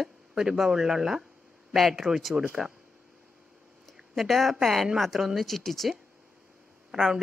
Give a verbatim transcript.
ഒരു ബൗളിലുള്ള ബാറ്റർ ഒഴിച്ച് കൊടുക്കാം. എന്നിട്ട് പാൻ മാത്രം ഒന്ന് ചുറ്റിച്ച് റൗണ്ട്